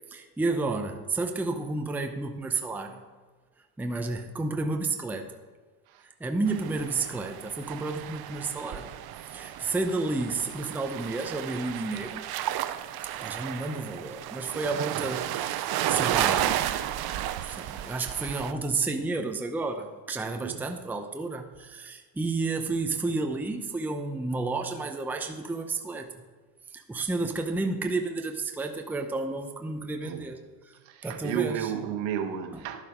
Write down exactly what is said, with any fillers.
E agora, sabes o que é que eu comprei com o meu primeiro salário? Nem mais é. Comprei uma bicicleta. A minha primeira bicicleta foi comprada com o meu primeiro salário. Sei dali no final do mês, eu dei o dinheiro. Mas já não me lembro o valor. Mas foi à volta de, sei lá, acho que foi à volta de cem euros agora, que já era bastante para a altura. E eh, fui, fui ali, fui a uma loja mais abaixo e comprei uma bicicleta. O senhor da bicicleta nem me queria vender a bicicleta, que eu era tão novo que não me queria vender. Tá, tu eu, vês? Eu, o meu.